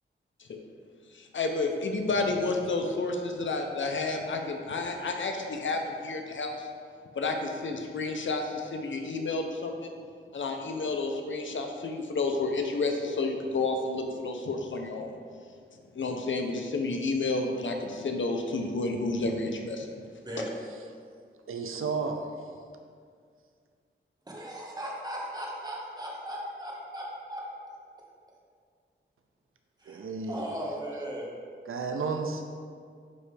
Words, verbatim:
Hey, but if anybody wants those sources that I, that I have, I can. I, I actually have them here at the house, but I can send screenshots and send me your email or something, and I'll email those screenshots to you for those who are interested, so you can go off and look for those sources on your own. You know what I'm saying? Just send me your email, and I can send those to who's ever interested. Man. And you saw.